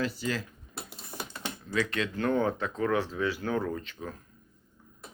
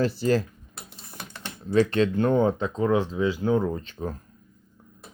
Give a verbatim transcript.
викидну таку роздвижну ручку.